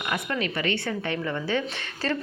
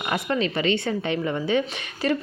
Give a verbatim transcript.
husband இப்போ recent டைமில் வந்து திருப்பி